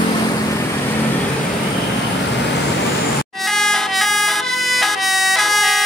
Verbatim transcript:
(no speech)